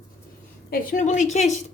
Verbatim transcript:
Evet, şimdi bunu iki eşit